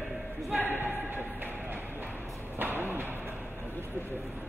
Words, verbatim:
Good.